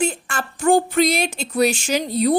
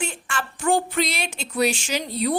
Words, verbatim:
the appropriate equation used